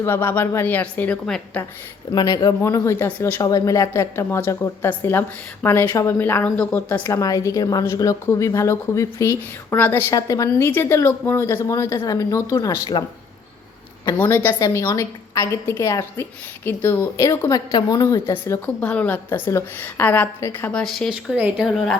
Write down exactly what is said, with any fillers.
বা বাবার বাড়ি আসছে এরকম একটা মানে মনে হইতেছিল। সবাই মিলে এত একটা মজা করতেছিলাম, মানে সবাই মিলে আনন্দ করতেছিলাম। আর এদিকের মানুষগুলো খুবই ভালো, খুবই ফ্রি, ওনাদের সাথে মানে নিজেদের লোক মনে হইতেছে, মনে হইতেছে আমি নতুন আসলাম, মনে হইতেছে আমি অনেক আগের থেকে আসছি, কিন্তু এরকম একটা মনে হইতেছিল, খুব ভালো লাগতেছিল। আর রাত্রে খাবার শেষ করে এটা হলো